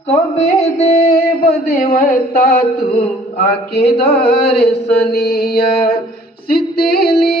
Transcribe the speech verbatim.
कबे देव देवता तू आके दर्शनिया शीतली